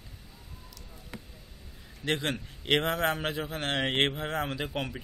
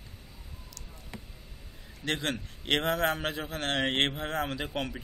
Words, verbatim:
দেখুন এভাবে আমরা যখন এইভাবে আমাদের কম্পিউটার